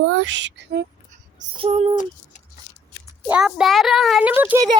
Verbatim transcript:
Bu aşkın sonu. Ya Berra hani bu kedi?